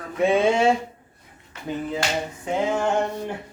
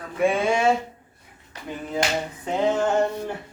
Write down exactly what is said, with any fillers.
Mình sẽ